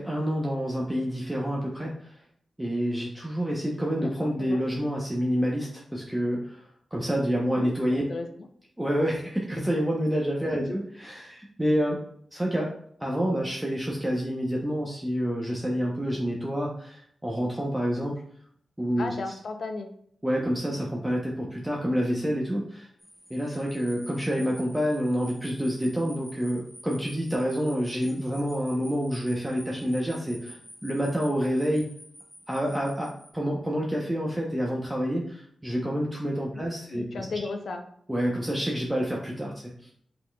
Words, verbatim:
un an dans un pays différent à peu près et j'ai toujours essayé de quand même de prendre des logements assez minimalistes parce que comme ça, il y a moins à nettoyer. Ouais, ouais, comme ça, il y a moins de ménage à faire et tout. Mais, heu, c'est vrai qu'avant, bah, je fais les choses quasi immédiatement. Si, heu, je salis un peu, je nettoie en rentrant par exemple ou Ah, c'est instantané. ouais, comme ça, ça prend pas la tête pour plus tard, comme la vaisselle et tout. Et là, c'est vrai que comme je suis avec ma compagne, on a envie de plus de se détendre donc, heu, comme tu dis, tu as raison, heu, j'ai vraiment un moment où je vais faire les tâches ménagères, c'est le matin au réveil, à à à pendant pendant le café en fait et avant de travailler, je vais quand même tout mettre en place et Tu comme ça, je intègres ça? ouais, comme ça, je sais que j'ai pas à le faire plus tard, tu sais?